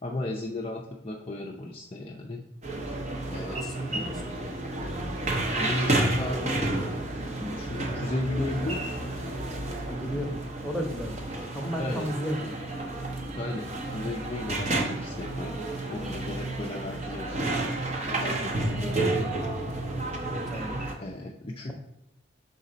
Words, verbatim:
Ama Ezhel'i rahatlıkla koyarım o listeye yani. Ee, aslında nasıl güzel duygu. Biliyorum. O da güzel. Ama ben tam izleyelim. Aynen. Güzel duygu. Ee, üçün